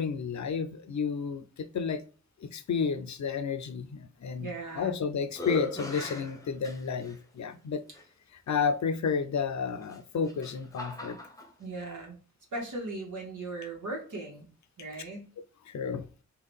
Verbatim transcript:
live, you get to like experience the energy and Yeah. also the experience of listening to them live. Yeah, but I prefer the focus and comfort. Yeah. Especially when you're working, right? True.